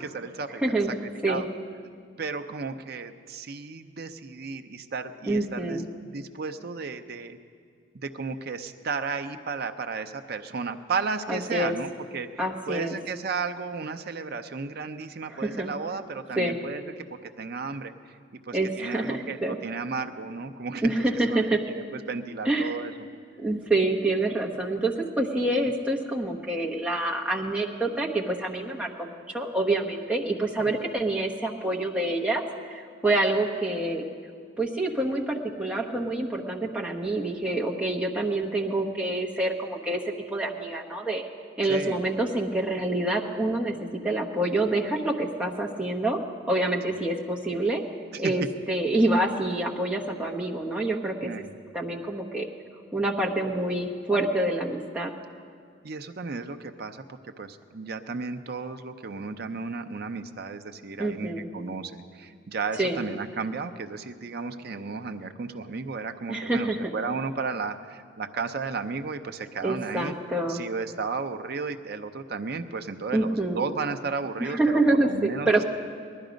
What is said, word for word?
que ser el safe el sacrificado. Sí. Pero como que sí decidir y estar y estar dis Ujú. dispuesto de de de como que estar ahí para para esa persona, para las que Así sea, ¿no? es, Porque así puede ser que es. sea algo, una celebración grandísima, puede ser la boda, pero también Sí. puede ser que porque tenga hambre y, pues, que tiene algo que lo Exacto. tiene amargo, ¿no? Como que entonces porque quiere, pues, ventilar todo eso. Sí, tienes razón. Entonces, pues sí, esto es como que la anécdota que, pues, a mí me marcó mucho, obviamente, y, pues, saber que tenía ese apoyo de ellas fue algo que, pues sí, fue muy particular, fue muy importante para mí. Y dije: "Okey, yo también tengo que ser como que ese tipo de amiga", ¿no? De en los Sí. momentos en que en realidad uno necesita el apoyo, dejas lo que estás haciendo, obviamente, Sí. si es posible, este, y vas y apoyas a tu amigo, ¿no? Yo creo que ese es también como que una parte muy fuerte de la amistad. Y eso también es lo que pasa porque, pues, ya también todos lo que uno llama una una amistad, es decir, alguien que Ujú. conoce, ya eso Sí. también ha cambiado, que es decir, digamos que uno janguear con su amigo era como que, bueno, se fuera uno para la la casa del amigo y, pues, se quedaron ahí. Exacto. Si estaba aburrido y el otro también, pues, entonces los Ujú. dos van a estar aburridos, pero por lo Sí, pero menos